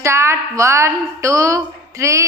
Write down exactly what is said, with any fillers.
Start one, two, three.